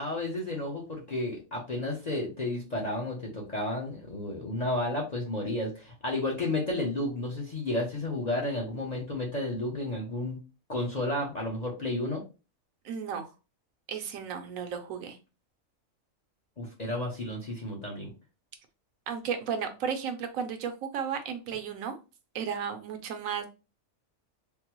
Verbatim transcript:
A veces enojo porque apenas te, te disparaban o te tocaban eh, una bala, pues morías. Al igual que Metal Slug, no sé si llegaste a jugar en algún momento Metal Slug en algún consola, a lo mejor Play uno. No, ese no, no lo jugué. Uf, era vaciloncísimo también. Aunque, bueno, por ejemplo, cuando yo jugaba en Play uno era mucho más